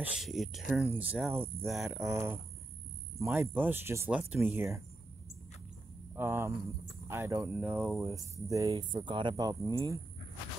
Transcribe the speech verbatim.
It turns out that uh, my bus just left me here. Um, I don't know if they forgot about me